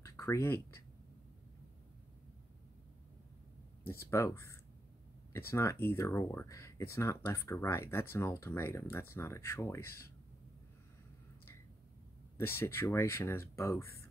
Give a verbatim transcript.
to create. It's both. It's not either or. It's not left or right. That's an ultimatum. That's not a choice. The situation is both